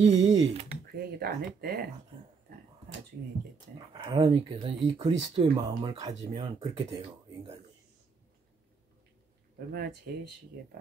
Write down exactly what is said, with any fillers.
이 그 얘기도 안 했대. 나중에 얘기했대. 하나님께서는 이 그리스도의 마음을 가지면 그렇게 돼요, 인간이. 얼마나 제일식에